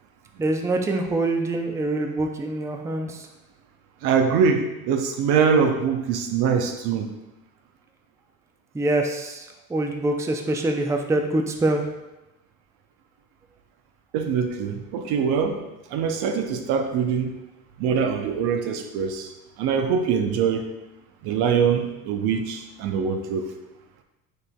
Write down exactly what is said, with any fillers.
There's nothing holding a real book in your hands. I agree. The smell of book is nice too. Yes, old books especially have that good smell. Definitely. Okay, well, I'm excited to start reading Murder on the Orient Express, and I hope you enjoy The Lion, the Witch, and the Wardrobe.